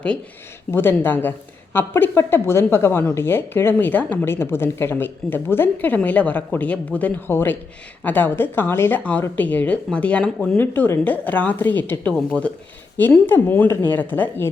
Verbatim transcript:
புதன் தாங்க. அப்படிப்பட்ட புதன் பகவானுடைய கிழமை தான் நம்முடைய இந்த புதன்கிழமை. இந்த புதன்கிழமையில் வரக்கூடிய புதன் ஹோரை, அதாவது காலையில் ஆறு டு ஏழு, மதியானம் ஒன்று டு ரெண்டு, ராத்திரி எட்டு டு ஒம்பது, இந்த மூன்று நேரத்தில்